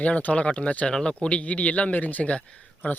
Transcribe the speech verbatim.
சரியான சோளக்காட்டு மேட்ச் நல்லா கொடி ஈடி எல்லாமே இருந்துச்சுங்க. ஆனால்